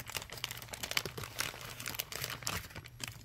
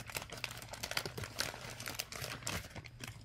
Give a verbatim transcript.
(no speech)